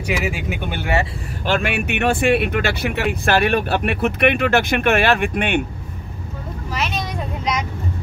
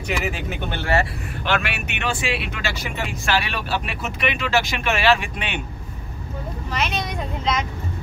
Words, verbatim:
चेहरे देखने को मिल रहा है। और मैं इन तीनों से इंट्रोडक्शन कर, सारे लोग अपने खुद का इंट्रोडक्शन करो यार with name. My name is